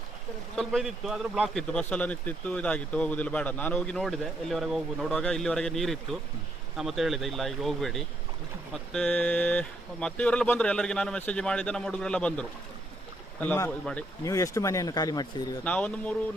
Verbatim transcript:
ಸ್ವಲ್ಪ ಇದಿತ್ತು, ಆದರೂ ಬ್ಲಾಕ್ ಇತ್ತು, ಬಸ್ ಎಲ್ಲ ನಿಂತಿತ್ತು, ಇದಾಗಿತ್ತು, ಹೋಗುದಿಲ್ಲ ಬೇಡ. ನಾನು ಹೋಗಿ ನೋಡಿದೆ ಎಲ್ಲಿವರೆಗೆ ಹೋಗ್ಬೋದು, ನೋಡುವಾಗ ಇಲ್ಲಿವರೆಗೆ ನೀರಿತ್ತು. ನಾನು ಮತ್ತೆ ಹೇಳಿದೆ ಇಲ್ಲ ಈಗ ಹೋಗಬೇಡಿ. ಮತ್ತೆ ಮತ್ತೆ ಇವರೆಲ್ಲ ಬಂದರು, ಎಲ್ಲರಿಗೆ ನಾನು ಮೆಸೇಜ್ ಮಾಡಿದ್ದೆ, ನಮ್ಮ ಹುಡುಗರೆಲ್ಲ ಬಂದರು ಎಲ್ಲ ಮಾಡಿ. ನೀವು ಎಷ್ಟು ಮನೆಯನ್ನು ಖಾಲಿ ಮಾಡಿಸಿದ್ರಿ? ನಾವೊಂದು ಮೂರು